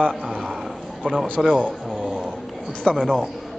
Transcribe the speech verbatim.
このそれを打つための